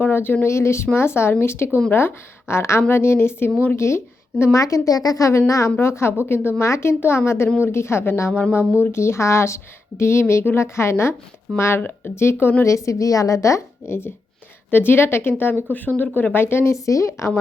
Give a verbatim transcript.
করার জন্য ইলিশ মাছ আর মিষ্টি কুমড়া, আর আমরা নিয়ে নিচ্ছি মুরগি। কিন্তু মা কিন্তু একা খাবেন না, আমরাও খাবো, কিন্তু মা কিন্তু আমাদের মুরগি খাবে না। আমার মা মুরগি, হাঁস, ডিম এগুলো খায় না, মার যে কোনো রেসিপি আলাদা। এই যে তো জিরাটা কিন্তু আমি খুব সুন্দর করে বাইটা নিচ্ছি। আমার